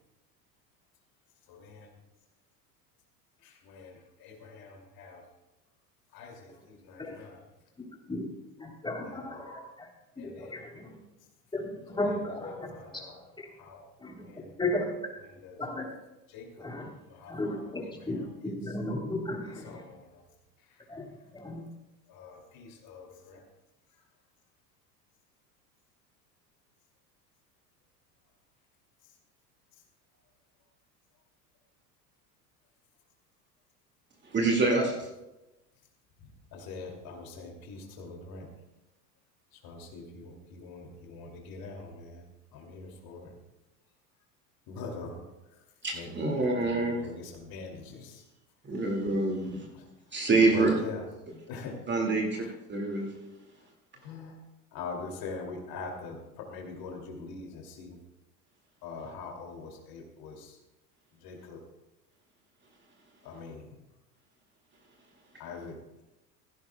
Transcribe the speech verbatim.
So then, when Abraham had Isaac, he was ninety-nine. And then, when Jacob, Abraham, is Esau, uh, piece of Abraham. What'd you say, Oscar? I said I was saying peace to LeGrand. Trying to see if he he wanted he wanted to get out, man. I'm here for it. But um, maybe mm-hmm. get some bandages. Uh, Saber, Sunday church service. I was just saying we I have to maybe go to Jubilees and see uh, how old was was Jacob. I mean. Isaac,